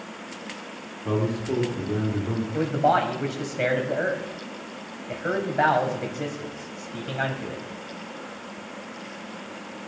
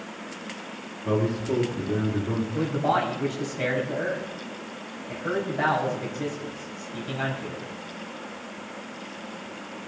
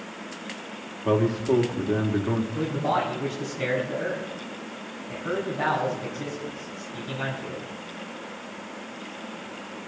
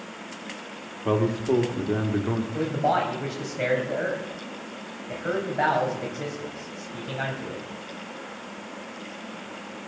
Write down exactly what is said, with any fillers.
With the body which despaired of the earth. It heard the bowels of existence speaking unto it.